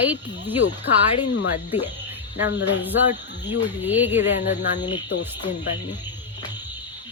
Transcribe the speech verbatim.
Night view ಕಾಡಿನ ಮಧ್ಯೆ ನಮ್ಮ ರೆಸಾರ್ಟ್ ವ್ಯೂ ಹೇಗಿದೆ ಅನ್ನೋದು ನಾನು ನಿಮಗೆ ತೋರಿಸ್ತೀನಿ ಬನ್ನಿ.